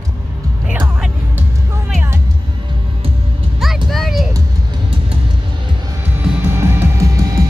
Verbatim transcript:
my god! Oh my god! That's dirty!